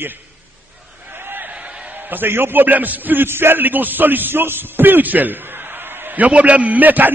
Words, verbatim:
Parce qu'il y a un problème spirituel, il y a une solution spirituelle. Il y a un problème mécanique.